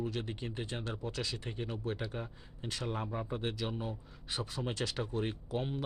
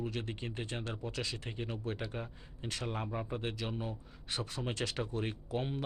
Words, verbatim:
যদি কিনতে চান তার পঁচাশি থেকে নব্বই টাকা। ইনশাল্লাহ আমরা আপনাদের জন্য সবসময় চেষ্টা করি কম